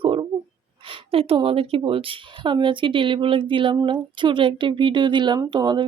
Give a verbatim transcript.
করব? তাই তোমাদেরকে বলছি, আমি আজকে ডেইলি ব্লগ দিলাম না, ছোট একটা ভিডিও দিলাম তোমাদের